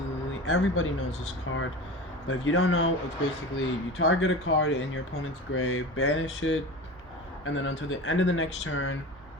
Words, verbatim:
Everybody knows this card, but if you don't know, it's basically you target a card in your opponent's grave, banish it, and then until the end of the next turn,